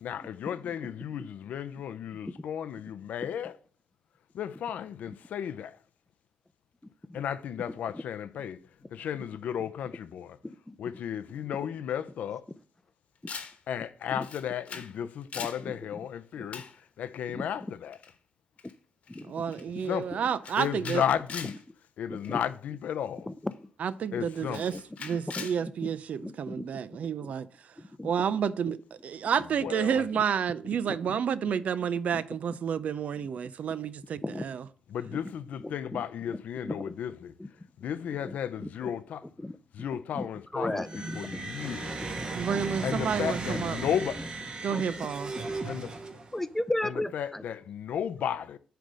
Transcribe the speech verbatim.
Now, if your thing is you were just vengeful, you were scorned, and you're mad, then fine, then say that. And I think that's why Shannon paid. And Shannon's a good old country boy, which is he know he messed up, and after that, this is part of the hell and fury that came after that. Well, you know, I, I it think is not deep. It is not deep at all. I think it's that this, this E S P N shit was coming back. He was like, well, I'm about to... I think well, in his mind, he was like, well, I'm about to make that money back and plus a little bit more anyway, so let me just take the L. But this is the thing about E S P N, though, with Disney. Disney has had a zero to- zero tolerance policy for years. Braylon, somebody wants to come up. Nobody, Go ahead, Paul. And the, and the fact that nobody